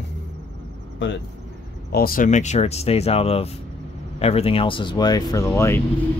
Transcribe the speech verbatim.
but it also make sure it stays out of everything else's way for the light.